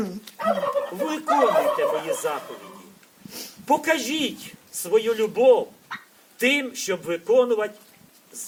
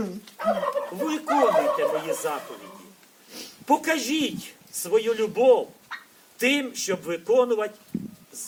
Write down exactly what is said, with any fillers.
Виконуйте мої заповіді. Покажіть свою любов тим, щоб виконувати